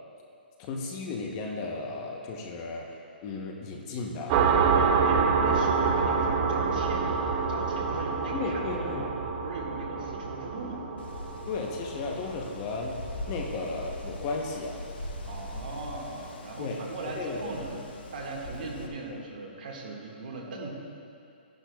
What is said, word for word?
从西域那边的，就是嗯引进的。对对对，不是有那个丝绸之路吗？对，其实都是和那个有关系的。哦，然后对，传过来之和这个有后呢，大家逐渐逐渐的是开始引入了邓